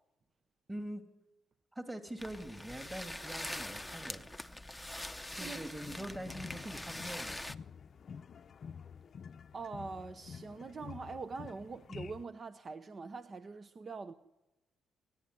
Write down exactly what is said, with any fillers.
嗯，它在汽车里面，但是实际上是你能看见的。对对对，你不用担心不是你看不见的。哦，行，那这样的话，哎，我刚刚有问过，有问过它的材质吗？它的材质是塑料的吗？